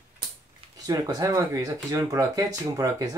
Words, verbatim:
기존의 거 사용하기 위해서 기존 브라켓, 지금 브라켓을